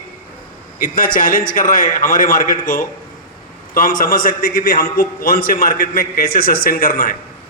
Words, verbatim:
इतना चैलेंज कर रहा है हमारे मार्केट को, तो हम समझ सकते हैं कि भी हमको कौन से मार्केट में कैसे सस्टेन करना है।